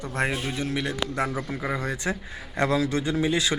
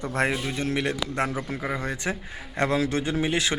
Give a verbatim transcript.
তো ভাই দুজন মিলে ধান রোপণ করা হয়েছে এবং দুজন মিলে